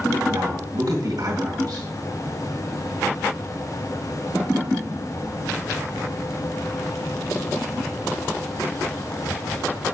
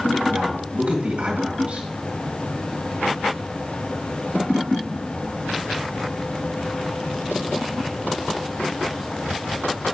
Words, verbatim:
Now, look at the eyebrows.